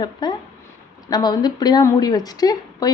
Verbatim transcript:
அப்போ நம்ம வந்து இப்படி தான் மூடி வச்சுட்டு போய்